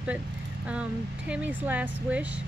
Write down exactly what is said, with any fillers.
But um, Tammy's last wish